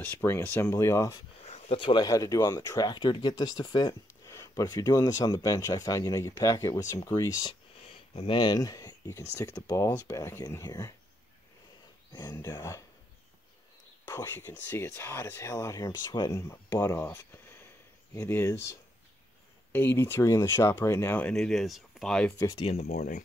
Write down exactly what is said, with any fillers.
the spring assembly off. That's what I had to do on the tractor to get this to fit. But if you're doing this on the bench, I found, you know, you pack it with some grease, and then you can stick the balls back in here. And, uh, oh, you can see it's hot as hell out here. I'm sweating my butt off. It is eighty-three in the shop right now, and it is five fifty in the morning.